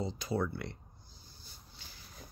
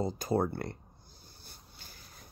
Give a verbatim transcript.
toward me.